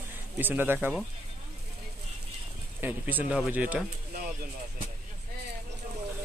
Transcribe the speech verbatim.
পিছনটা দেখাবো এই যে পিছনটা হবে যে এটা